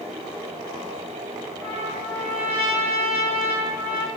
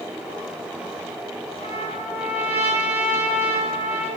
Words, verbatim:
(no speech)